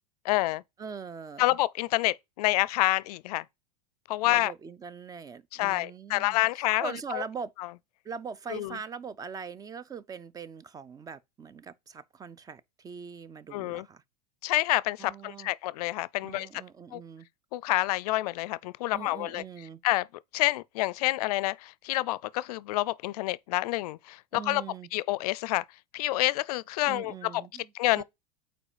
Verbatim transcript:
อา เกับระออ บบอินเทอร์เน็ตในอาคารอีกค่ะ เพราะว่า ระบบอินเทอร์เน็ต ใชอ่ ืแต่ละม ร้านค้าสเ่ขวาน สจะต่้อง วนระบบ ระบบไฟฟ้า อืม ระบบอะไรนี่ ก็คือเป็น เป็นของแบบเหมือนกับ ซับคอนแทรกต์ ที่มาดอืูเหม รอคะ? ใช่ค่ะ เป็น อ๋อ ซับคอนแทรกต์ หมดเลยค่ะ เป็นบริษัทอืผู้ อ ๆ ๆ ๆ ผู้ค้ารายย่อยหมดเลยค่ะ เป็นผู้รอืับเหมาหมดเลย ม ๆ ๆ อ่า เช่น อย่างเช่น อะไรนะ ที่เราบอกไป ก็คือระบบอินเทอร์เน็ตละ หนึ่ง แล้อืวก็ระบบ ม POS อะค่ะ POS ก็คือเครื่ออง ืม ระบบคิดเงิน